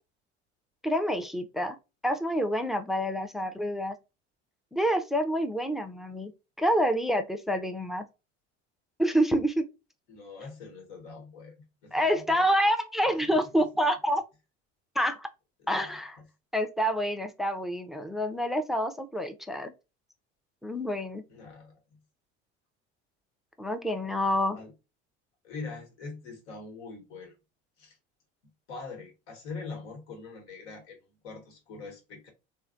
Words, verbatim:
Créeme, hijita, es muy buena para las arrugas. Debe ser muy buena, mami. Cada día te salen más. No, ese no está tan bueno. No está, ¡Está bueno! Está bueno, está bueno. No, no les vamos a aprovechar. Bueno, nada. como que no. Al- Mira, es- este está muy bueno. Padre, hacer el amor con una negra en un cuarto oscuro es pecado.